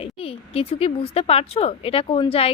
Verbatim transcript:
কিছু কি বুঝতে পারছো এটা কোন জায়গা?